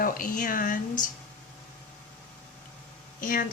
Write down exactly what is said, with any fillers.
and and